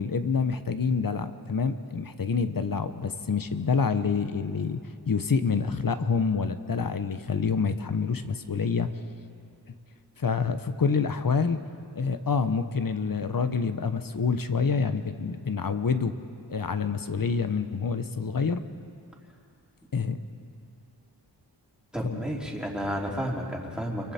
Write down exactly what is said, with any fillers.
الابنة محتاجين دلع، تمام، محتاجين يتدلعوا، بس مش الدلع اللي اللي يسيء من اخلاقهم ولا الدلع اللي يخليهم ما يتحملوش مسؤولية. ففي كل الاحوال اه ممكن الراجل يبقى مسؤول شوية، يعني بنعوده على المسؤولية من هو لسه صغير. طب ماشي، انا انا فاهمك انا فاهمك